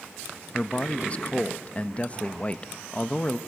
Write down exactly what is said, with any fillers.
Her body was cold and deathly white, although her